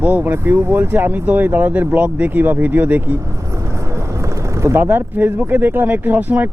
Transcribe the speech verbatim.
ও মানে পিউ বলছে আমি তো এই দাদাদের ব্লগ দেখি বা ভিডিও দেখি, তো দাদার ফেসবুকে দেখলাম একটু সবসময়